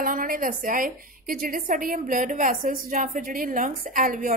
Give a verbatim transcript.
उन्होंने दस्या है कि जिहड़ी साडीआं ब्लड वैसल्स जां फिर जिहड़ी लंग्स एल्वियोली